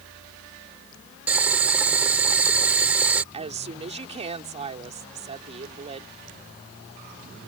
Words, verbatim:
As soon as you can, Silas, said the invalid.